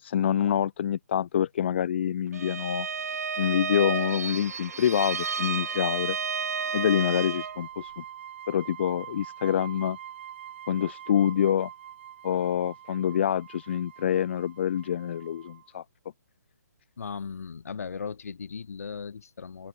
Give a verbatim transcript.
se non una volta ogni tanto, perché magari mi inviano un video o un link in privato e quindi mi si apre e da lì magari ci sto un po' su. Però tipo Instagram quando studio o quando viaggio, sono in treno e roba del genere, lo uso un sacco. Ma mh, vabbè, però ti vedi i reel di Instagram